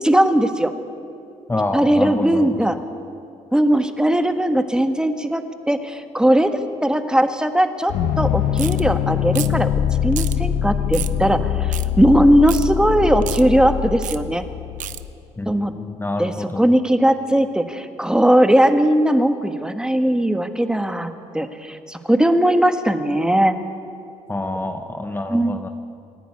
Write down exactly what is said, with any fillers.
違うんですよ。惹かれる分が。うん、もう惹かれる分が全然違くて、これだったら会社がちょっとお給料上げるから移りませんかって言ったら、ものすごいお給料アップですよね。と思って、そこに気がついて、こりゃみんな文句言わないわけだって、そこで思いましたね。ああ、なるほど。